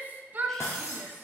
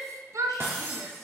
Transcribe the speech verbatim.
(no speech)